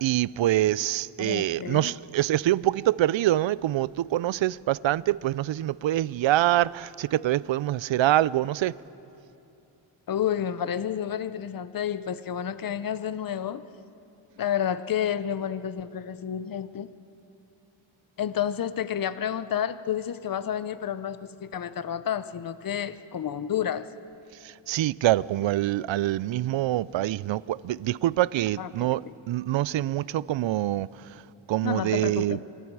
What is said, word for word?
Y pues eh, no, s- es- estoy un poquito perdido, ¿no? Y como tú conoces bastante, pues no sé si me puedes guiar, sé que tal vez podemos hacer algo, no sé. Uy, me parece súper interesante y pues qué bueno que vengas de nuevo. La verdad que es bien bonito siempre recibir gente. Entonces te quería preguntar, tú dices que vas a venir, pero no específicamente a Roatán, sino que como a Honduras. Sí, claro, como al, al mismo país, ¿no? Cu- Disculpa que Ah, ok, no, ok. no sé mucho como, No, como no te de preocupes.